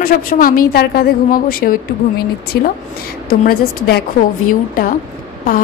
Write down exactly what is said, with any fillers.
সবসময় আমি তার কাঁধে ঘুমাবো, সেও একটু ঘুমিয়ে নিচ্ছিল। তোমরা জাস্ট দেখো ভিউটা।